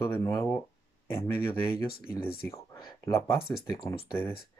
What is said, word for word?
de nuevo en medio de ellos y les dijo: la paz esté con ustedes.